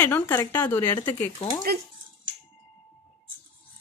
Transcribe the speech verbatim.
இடம்னு கரெக்டாக அது ஒரு இடத்த கேட்கும்.